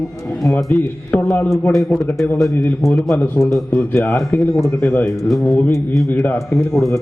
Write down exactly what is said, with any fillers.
മതി ഇഷ്ടമുള്ള ആളുകൾക്ക് വേണമെങ്കിൽ കൊടുക്കട്ടെ എന്നുള്ള രീതിയിൽ പോലും മനസ്സുകൊണ്ട് ആർക്കെങ്കിലും കൊടുക്കട്ടേതായി ഇത് ഭൂമി ഈ വീട് ആർക്കെങ്കിലും കൊടുക്കട്ടെ.